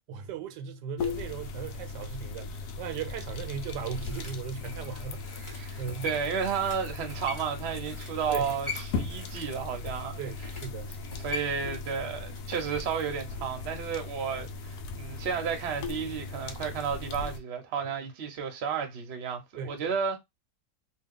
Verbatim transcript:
我的无耻之徒的这个内容全是看小视频的，我感觉看小视频就把无耻之徒我都全看完了。嗯，对，因为它很长嘛，它已经出到十一季了，好像。对，是的。所以对，确实稍微有点长，但是我嗯现在在看第一季，可能快看到第八集了，它好像一季是有十二集这个样子。我觉得